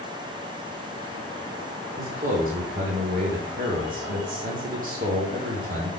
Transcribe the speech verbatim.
His clothes were cut in a way that heralds Smith's sensitive soul every time